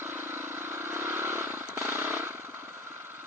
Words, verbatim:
(no speech)